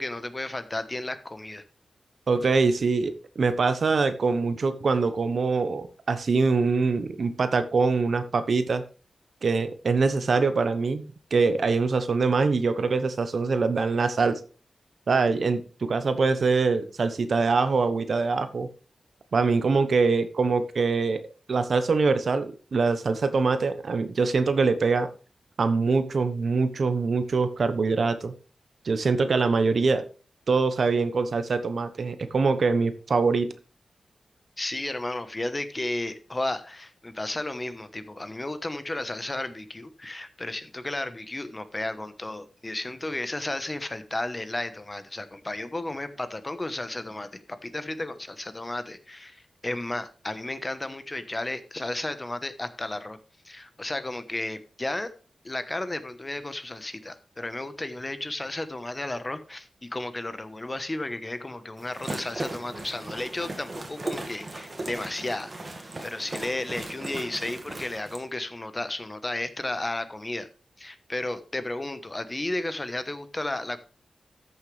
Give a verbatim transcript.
que no te puede faltar a ti en las comidas. Ok, sí, me pasa con mucho cuando como así un, un patacón, unas papitas, que es necesario para mí que haya un sazón de más y yo creo que ese sazón se les da en la salsa. ¿Sabes? En tu casa puede ser salsita de ajo, agüita de ajo. Para mí como que, como que la salsa universal, la salsa de tomate, a mí- yo siento que le pega a muchos, muchos, muchos carbohidratos. Yo siento que a la mayoría todo sabe bien con salsa de tomate. Es como que mi favorita. Sí, hermano, fíjate que, joda, me pasa lo mismo, tipo, a mí me gusta mucho la salsa barbecue, pero siento que la barbecue no pega con todo. Yo siento que esa salsa infaltable es la de tomate. O sea, compa, yo puedo comer patacón con salsa de tomate, papita frita con salsa de tomate. Es más, a mí me encanta mucho echarle salsa de tomate hasta el arroz. O sea, como que ya la carne de pronto viene con su salsita, pero a mí me gusta, yo le echo salsa de tomate al arroz y como que lo revuelvo así para que quede como que un arroz de salsa de tomate. O sea, no le echo tampoco como que demasiada, pero sí le, le echo un dieciséis porque le da como que su nota, su nota extra a la comida. Pero te pregunto, ¿a ti de casualidad te gusta la, la